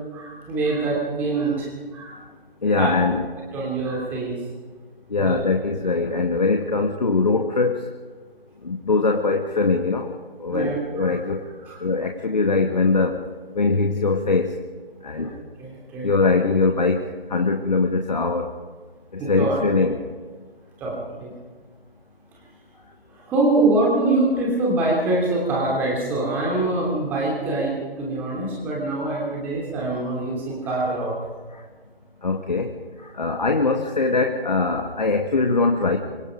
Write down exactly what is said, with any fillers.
where the wind Yeah, and on your face. yeah, that is right. And when it comes to road trips, those are quite funny, you know. When Yeah. you're actually, you're actually right when the wind hits your face and Yeah, you're riding your bike one hundred kilometers an hour. It's very Got thrilling. Totally. Who, what do you prefer, bike rides or car rides? So I'm a bike guy to be honest, but now nowadays I'm uh, using car a lot. Okay. Uh, I must say that uh, I actually do not drive.